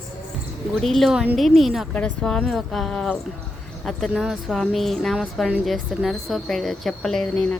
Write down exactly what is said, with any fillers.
గుడిలో అండి నేను అక్కడ స్వామి ఒక అతను స్వామి నామస్మరణ చేస్తున్నారు. సో చెప్పలేదు నేను